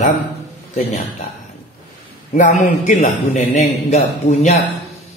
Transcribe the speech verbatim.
dalam kenyataan. Nggak mungkin lah Bu Neneng nggak punya